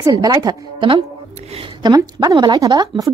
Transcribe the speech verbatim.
بلايتها. تمام تمام بعد ما بلايتها بقى المفروض